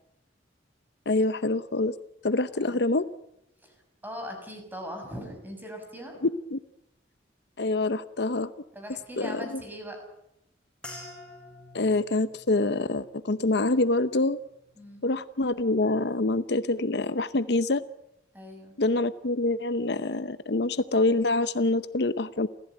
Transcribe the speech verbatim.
أيوة حلو خالص. طب رحت الأهرامات؟ اه اكيد طبعا. انتي روحتيها؟ أيوة رحتها. طب بس احكي لي عملتي ايه بقى. آه كانت في كنت مع أهلي برضو. مم. ورحنا ال- منطقة ال... رحنا الجيزة. ايوه. فضلنا ماشيين اللي هي ال- الممشى الطويل ده عشان ندخل الأهرام.